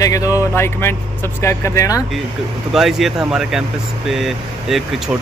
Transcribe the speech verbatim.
तो like comment subscribe कर देना। तो गाइस ये था हमारे कैंपस पे एक छोटा